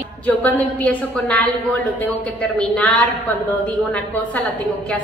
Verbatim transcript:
Yo cuando empiezo con algo lo tengo que terminar, cuando digo una cosa la tengo que hacer.